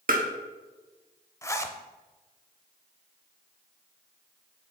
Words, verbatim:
(no speech)